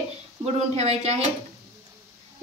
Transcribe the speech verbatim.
बुडवून ठेवायचे आहेत।